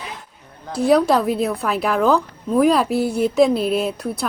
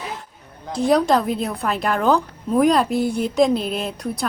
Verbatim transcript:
ဒီရုပ်တာဗီဒီယိုဖိုင်ကတော့မိုးရွာပြီးရေတက်နေတဲ့ထူးခြား